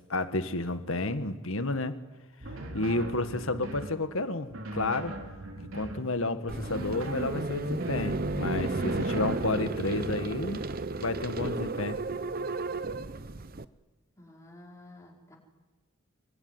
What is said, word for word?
A T X não tem um pino, né? E o processador pode ser qualquer um. Claro que quanto melhor o processador, melhor vai ser o desempenho. Mas se você tiver um Core i três aí, vai ter um bom desempenho.